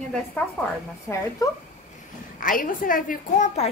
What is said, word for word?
desta forma, certo? Aí você vai vir com a parte